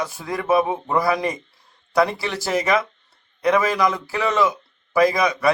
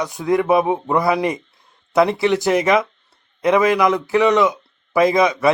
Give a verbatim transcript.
సుధీర్ బాబు గృహాన్ని తనిఖీలు చేయగా ఇరవై నాలుగు కిలోల పైగా